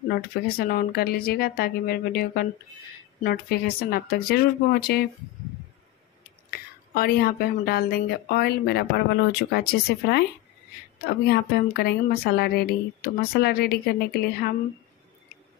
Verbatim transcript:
Notification on कर लीजिएगा ताकि मेरे वीडियो का नोटिफिकेशन आप तक ज़रूर पहुँचे। और यहाँ पे हम डाल देंगे ऑयल। मेरा परवल हो चुका अच्छे से फ्राई। तो अब यहाँ पे हम करेंगे मसाला रेडी। तो मसाला रेडी करने के लिए हम